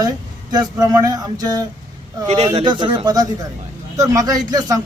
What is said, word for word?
त्याचप्रमाणे आमचे इतर सगळे पदाधिकारी तर म्हाका इतलेच सांग